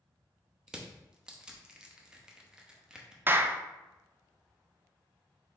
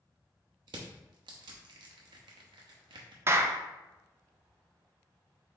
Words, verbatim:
(no speech)